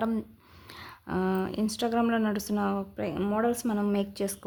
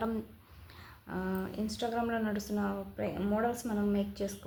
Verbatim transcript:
ఇన్స్టాగ్రామ్లో నడుస్తున్న మోడల్స్ మనం మేక్ చేసుకో